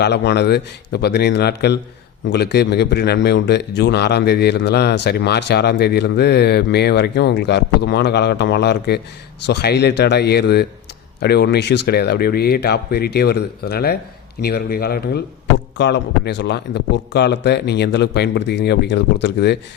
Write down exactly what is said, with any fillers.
காலமானது இந்த பதினைந்து நாட்கள் உங்களுக்கு மிகப்பெரிய நன்மை உண்டு. ஜூன் ஆறாம் தேதியிலேருந்துலாம் சரி மார்ச் ஆறாம் தேதியிலேருந்து மே வரைக்கும் உங்களுக்கு அற்புதமான காலகட்டமாலாம் இருக்குது. ஸோ ஹைலைட்டடாக ஏறுது, அப்படியே ஒன்றும் இஷ்யூஸ் கிடையாது, அப்படி அப்படியே டாப் ஏறிட்டே வருது. அதனால் இனி வரக்கூடிய காலகட்டங்கள் பொற்காலம் அப்படின்னே சொல்லலாம். இந்த பொற்காலத்தை நீங்கள் எந்தளவுக்கு பயன்படுத்திக்கிங்க அப்படிங்கிறத பொறுத்து இருக்குது.